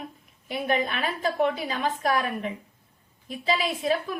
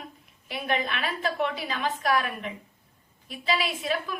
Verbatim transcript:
எங்கள் அனந்த கோட்டி நமஸ்காரங்கள். இத்தனை சிறப்பு